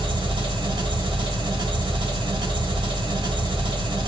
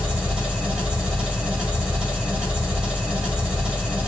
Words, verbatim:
(no speech)